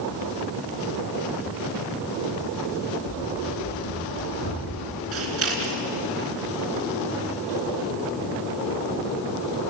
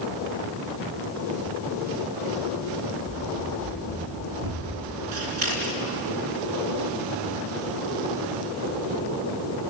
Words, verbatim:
(no speech)